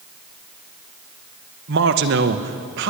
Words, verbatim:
Martineau.